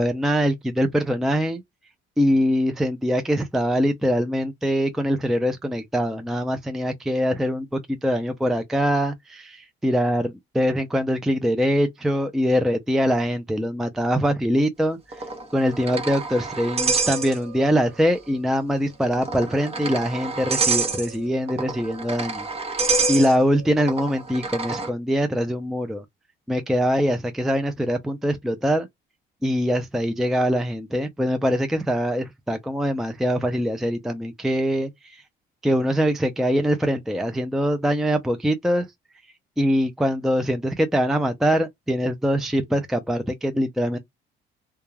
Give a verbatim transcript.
saber nada del kit del personaje y sentía que estaba literalmente con el cerebro desconectado. Nada más tenía que hacer un poquito de daño por acá, tirar de vez en cuando el clic derecho y derretía a la gente. Los mataba facilito. Con el team up de Doctor Strange también un día la C y nada más disparaba para el frente y la gente reci- recibiendo y recibiendo daño. Y la ulti en algún momentico me escondía detrás de un muro. Me quedaba ahí hasta que esa vaina estuviera a punto de explotar y hasta ahí llegaba la gente. Pues me parece que está, está como demasiado fácil de hacer y también que, que uno se, se queda ahí en el frente haciendo daño de a poquitos y cuando sientes que te van a matar, tienes dos chips para escaparte que literalmente